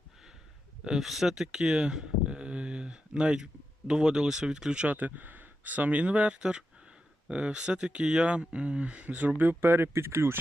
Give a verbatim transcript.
все-таки навіть доводилося відключати сам інвертор, все-таки я зробив перепідключення.